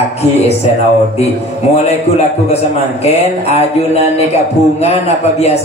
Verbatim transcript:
Aki esena odi mulai ku laku kesemangken ajunan nikah bunga apa biasa